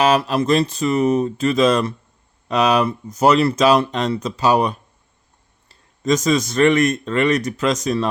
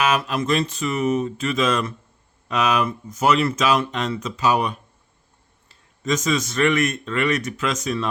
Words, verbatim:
um, I'm going to do the um, volume down and the power. This is really, really depressing now.